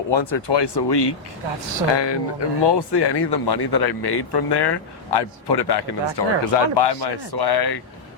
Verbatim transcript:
once or twice a week. That's so and cool, man. Mostly any of the money that I made from there, I put it back into back the store because I'd buy my swag.